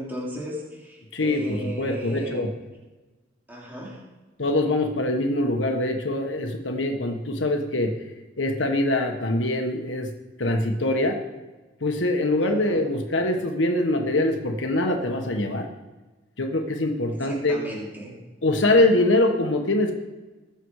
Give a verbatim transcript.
Sí, por supuesto. De hecho todos vamos para el mismo lugar. De hecho, eso también, cuando tú sabes que esta vida también es transitoria, pues, eh, en lugar de buscar estos bienes materiales, porque nada te vas a llevar, yo creo que es importante usar el dinero como tienes